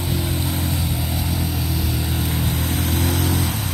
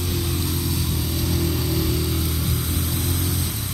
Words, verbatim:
(no speech)